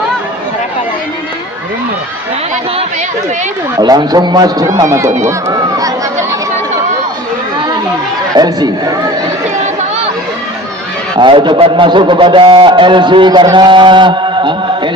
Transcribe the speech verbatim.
Langsung Mas Firma masuk nih, L C. Uh, cepat masuk kepada L C karena huh?